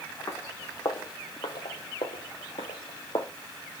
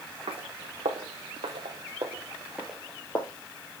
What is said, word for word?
(no speech)